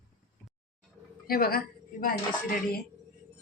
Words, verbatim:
हे बघा, ही भाजी अशी रेडी आहे.